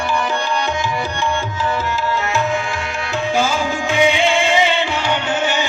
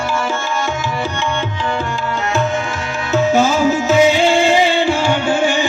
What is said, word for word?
(no speech)